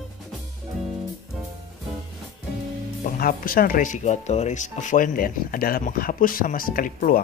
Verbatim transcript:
Penghapusan resiko atau risk avoidance adalah menghapus sama sekali peluang